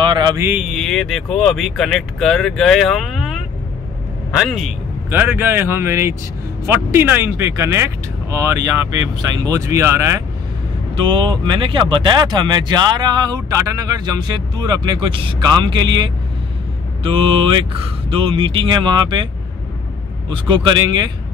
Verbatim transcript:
और अभी ये देखो अभी कनेक्ट कर गए हम, हाँ जी कर गए हम एन एच फोर्टी नाइन पे कनेक्ट। और यहाँ पे साइन बोर्ड भी आ रहा है। तो मैंने क्या बताया था, मैं जा रहा हूँ टाटा नगर जमशेदपुर अपने कुछ काम के लिए। तो एक दो मीटिंग है वहाँ पे, उसको करेंगे।